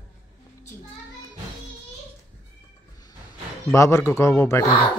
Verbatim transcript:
बाबर को कहो वो बैठेगा।